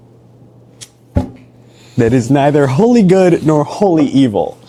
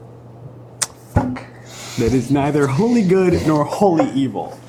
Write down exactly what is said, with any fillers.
That is neither wholly good nor wholly evil.